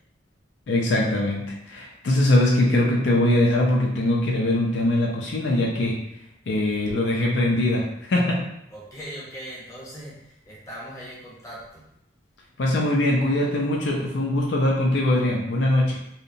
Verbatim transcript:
Exactamente. Entonces, sabes que creo que te voy a dejar porque tengo que ir a ver un tema en la cocina, ya que eh, lo dejé prendida. Ok, ok, entonces estamos ahí en contacto. Pasa muy bien, cuídate mucho. Fue un gusto hablar contigo, Adrián. Buenas noches.